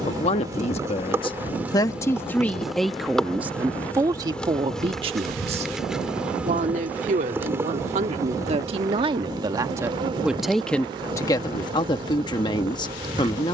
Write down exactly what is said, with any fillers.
of one of these birds thirty-three acorns and forty-four beech nuts, while no fewer than one hundred thirty-nine of the latter were taken, together with other food remains, from